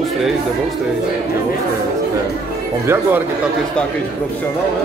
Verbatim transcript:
Os três, levou os três, levou os três. É. Vamos ver agora que tá com esse taco aí de profissional, né?